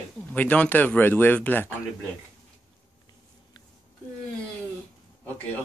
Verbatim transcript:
We don't have red, we have black. Only black. Mm. Okay, okay.